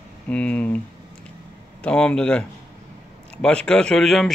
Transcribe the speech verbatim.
Hmm. Tamamdır. Başka söyleyeceğim bir